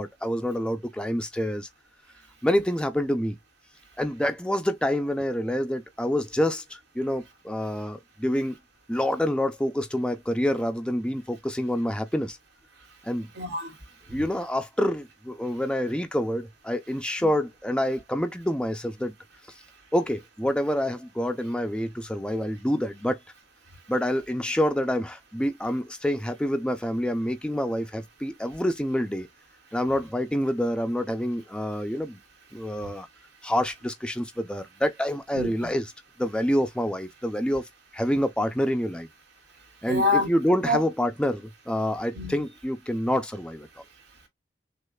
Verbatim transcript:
I was not allowed to climb stairs. Many things happened to me, and that was the time when I realized that I was just, you know uh, giving lot and lot focus to my career rather than being focusing on my happiness. And you know after uh, when I recovered, I ensured and I committed to myself that okay, whatever I have got in my way to survive, I'll do that, but but I'll ensure that i'm be I'm staying happy with my family, I'm making my wife happy every single day, and I'm not fighting with her, I'm not having uh, you know uh, harsh discussions with her. That time I realized the value of my wife, the value of having a partner in your life. And if Yeah. you don't have a partner, uh, I think you cannot survive at all.